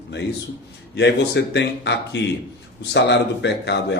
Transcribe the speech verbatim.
não é isso? E aí você tem aqui o salário do pecado é